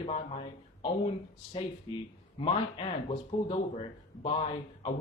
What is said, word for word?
By my own safety, my aunt was pulled over by a